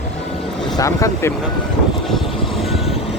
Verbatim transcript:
สามขั้นเต็มครับ